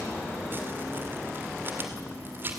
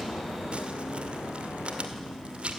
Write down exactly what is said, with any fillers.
(no speech)